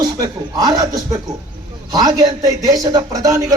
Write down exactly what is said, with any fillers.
ಆರಾಧಿಸಬೇಕು. ಹಾಗೆ ಅಂತ ಈ ದೇಶದ ಪ್ರಧಾನಿಗಳು